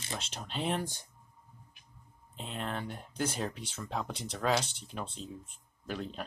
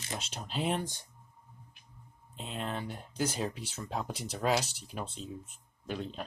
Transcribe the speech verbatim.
brush tone hands. And this hairpiece from Palpatine's Arrest, you can also use really